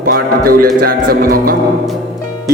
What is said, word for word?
പാട്ട് ടൂലെ ചാൻസ് നമ്മൾ നോക്കാം.